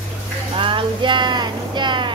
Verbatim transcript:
Ah, hujan, hujan.